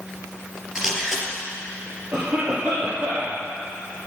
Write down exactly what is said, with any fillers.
(no speech)